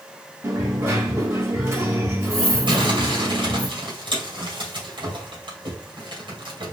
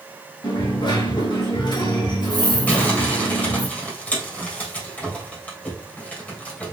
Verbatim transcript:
(no speech)